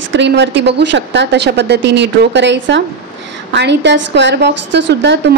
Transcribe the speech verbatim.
स्क्रीनवरती बघू शकता तशा पद्धतीने ड्रॉ करायचा आणि त्या स्क्वेअर बॉक्सचं सुद्धा तुम्हाला